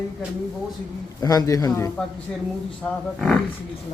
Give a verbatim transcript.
ਗਰਮੀ ਬਹੁਤ ਸੀਗੀ। ਹਾਂਜੀ ਹਾਂਜੀ ਬਾਕੀ ਸਿਰ ਮੂੰਹ ਦੀ ਸਾਫ ਹੈ।